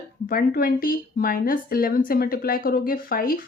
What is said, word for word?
one twenty minus eleven से multiply करोगे five